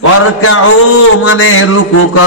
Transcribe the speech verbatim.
ওয়ারকাউ মানে রুকু